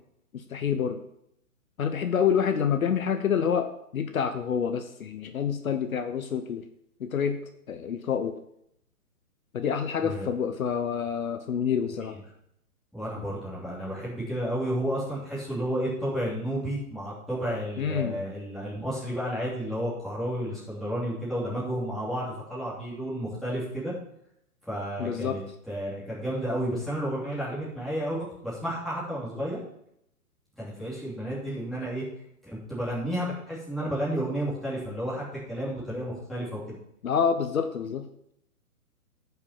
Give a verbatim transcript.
مستحيل برضه. انا بحب قوي الواحد لما بيعمل حاجه كده اللي هو دي بتاعته هو بس، يعني ده الستايل بتاعه، ده صوته، دي طريقه آه، القائه. فدي احلى حاجه في في في منير بصراحه. وانا برضه انا بقى انا بحب كده قوي. هو اصلا تحسه اللي هو ايه الطابع النوبي مع الطابع ال- امم ال- المصري بقى العادي اللي هو القهراوي والاسكندراني وكده، ودمجهم مع بعض فطلع بيه لون مختلف كده. فكانت بالظبط. آه، كانت جامده قوي. بس انا الاغنيه اللي علمت معايا قوي كنت بسمعها حتى وانا صغير كانت في عشق البنات دي، لان انا ايه كنت بغنيها بحس ان انا بغني اغنيه مختلفه، اللي هو حتى الكلام بطريقه مختلفه وكده. اه بالظبط بالظبط.